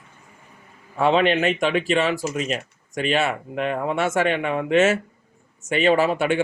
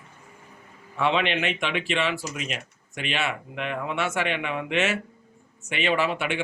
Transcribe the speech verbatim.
அவன் என்னை தடுக்கிறான்னு சொல்கிறீங்க சரியா? இந்த அவன் தான் சார் என்னை வந்து செய்ய விடாமல் தடுக்க